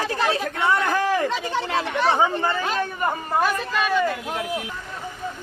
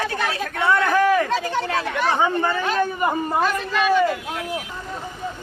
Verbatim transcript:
ठेकेदार है, ये तो हम मरेंगे, ये तो हम मारेंगे।